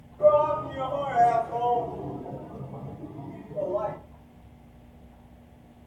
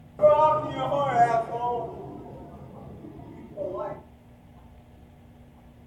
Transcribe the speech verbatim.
Go to your asshole.